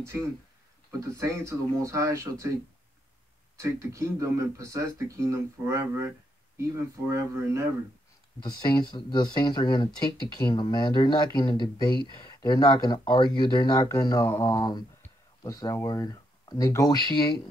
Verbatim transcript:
eighteen. But the saints of the Most High shall take take the kingdom and possess the kingdom forever, even forever and ever. The saints, the saints are gonna take the kingdom, man. They're not gonna debate. They're not gonna argue. They're not gonna um, what's that word? Negotiate.